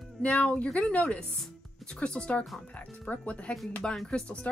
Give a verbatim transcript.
Now, you're gonna notice it's Crystal Star Compact. Brooke, what the heck are you buying Crystal Star